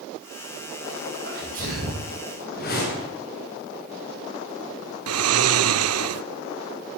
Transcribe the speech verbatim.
(no speech)